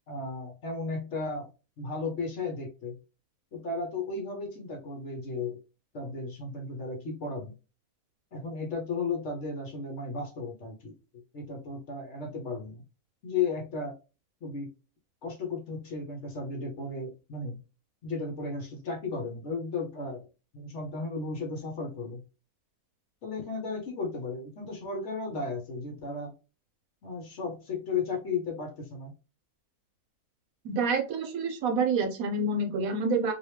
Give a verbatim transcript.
আহ এমন একটা ভালো পেশায় দেখতে, তো তারা তো ওইভাবে চিন্তা করবে যে তাদের সন্তানকে তারা কি পড়াবে। এখন এটা তো হলো তাদের আসলে মানে বাস্তবতা আর কি। এটা তো তারা এড়াতে পারবে না যে একটা খুবই কষ্ট করতে হচ্ছে এরকম একটা সাবজেক্টে পড়ে, মানে যেটার পরে আসলে চাকরি পাবে না, তাহলে তো আহ, সন্তান হলো ভবিষ্যতে সাফার করবে। তাহলে এখানে তারা কি করতে পারে? এখানে তো সরকারেরও দায় আছে যে তারা আহ, সব সেক্টরে চাকরি দিতে পারতেছে না। দায় তো আসলে সবারই আছে, আমি মনে করি আমাদের